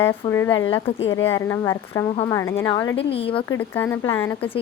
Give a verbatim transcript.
Full വെള്ളമൊക്കെ കയറിയ കാരണം വർക്ക് ഫ്രം ഹോം ആണ്. ഞാൻ ഓൾറെഡി ലീവൊക്കെ എടുക്കാമെന്ന് പ്ലാനൊക്കെ